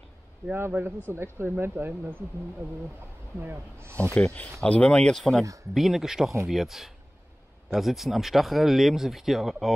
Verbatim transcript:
Ja, weil das ist so ein Experiment da hinten. Das ist ein, also, naja. Okay, also wenn man jetzt von einer Biene gestochen wird, da sitzen am Stachel lebenswichtige